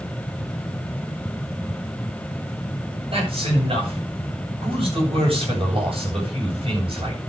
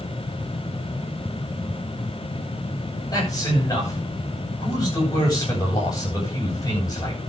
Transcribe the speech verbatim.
That's enough. Who's the worse for the loss of a few things like